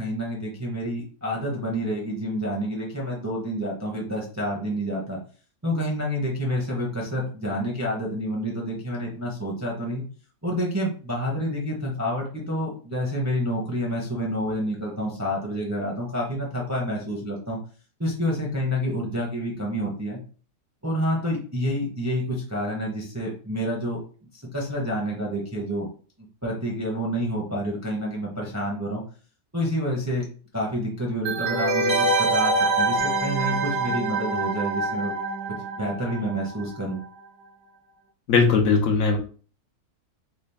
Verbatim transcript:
कहीं न कहीं देखिए मेरी आदत बनी रहेगी जिम जाने की। देखिए मैं दो दिन जाता हूँ, फिर दस चार दिन नहीं जाता। तो कहीं न कहीं देखिए मेरे से अब कसरत जाने की आदत नहीं बन रही, तो देखिए मैंने इतना सोचा तो नहीं। और देखिए बात रही देखिए थकावट की, तो जैसे मेरी नौकरी है, मैं सुबह नौ बजे निकलता हूँ, सात बजे घर आता हूँ, काफ़ी ना थका हुआ महसूस करता हूँ। तो इसकी वजह से कहीं न कहीं ऊर्जा की भी कमी होती है। और हाँ, तो यही यही कुछ कारण है जिससे मेरा जो स कसरत जाने का देखिए जो प्रतिक्रिया वो नहीं हो पा रही, और कहीं न कहीं मैं परेशान भी हो रहा हूँ। तो इसी वजह से काफ़ी दिक्कत भी हो रही है। तो अगर आप मुझे कुछ बता सकते हैं जिससे कहीं न कहीं कुछ मेरी मदद हो जाए, जिससे मैं कुछ बेहतर भी मैं महसूस करूँ? बिल्कुल, बिल्कुल, मैं